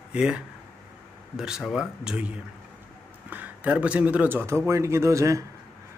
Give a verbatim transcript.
એ દર્શાવવા જોઈએ। ત્યાર પછી મિત્રો ચોથો પોઈન્ટ કીધો છે